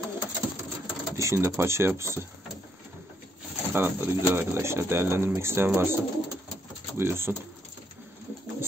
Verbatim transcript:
Dişinde paça yapısı. Kanatları güzel arkadaşlar. Değerlendirmek isteyen varsa buyursun.